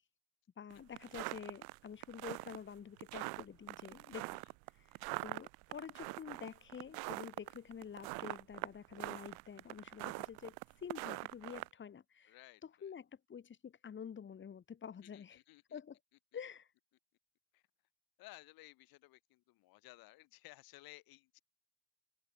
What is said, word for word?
বা দেখা যায় যে আমি সুন্দর করে আমার বান্ধবীকে ট্যাগ করে দিই যে দেখুন। তো পরে যখন দেখে এবং দেখে ওখানে লাভ রেট দেয় বা দেখা যায় লাইক দেয় বা অনেক সময় দেখা যায় যে সিন হয় কিন্তু রিঅ্যাক্ট হয় না। রাইট, তখন না রাইট। একটা পৈশাসিক আনন্দ মনের মধ্যে পাওয়া যায়। না আসলে এই বিষয়টা বেশ কিন্তু মজাদার যে আসলে এই যে